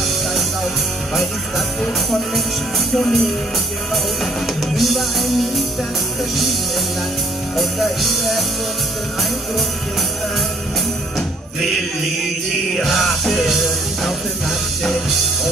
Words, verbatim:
Weil es das Bild von Menschen Kollegen baut. Über ein Meter verschieden lang, und da jeder uns den Eindruck gibt, will die Ratte auf dem Nacht.